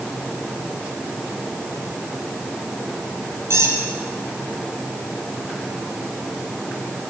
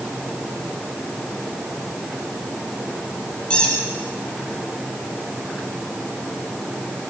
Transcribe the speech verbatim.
(no speech)